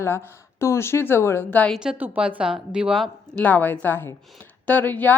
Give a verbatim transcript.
तुळशीजवळ गाईच्या तुपाचा दिवा लावायचा आहे. तर या